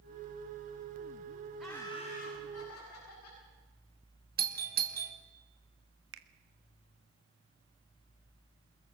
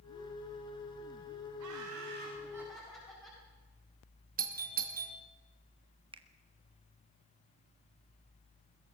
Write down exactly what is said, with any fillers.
(no speech)